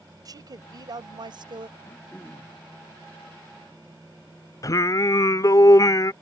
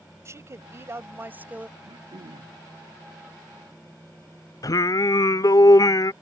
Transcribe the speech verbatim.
She can eat out of my skillet.